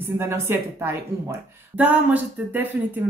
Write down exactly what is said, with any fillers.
Mislim da ne osjete taj umor. Da, možete definitivno